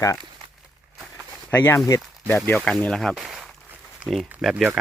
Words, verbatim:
กะพยายามเฮ็ดแบบเดียวกันนี่แหละครับนี่แบบเดียวกัน